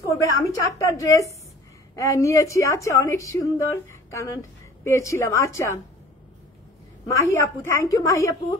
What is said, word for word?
করবে। আমি চারটা ড্রেস নিয়েছি। আচ্ছা, অনেক সুন্দর কমেন্ট পেয়েছিলাম। আচ্ছা, মাহি আপু, থ্যাংক ইউ মাহি আপু।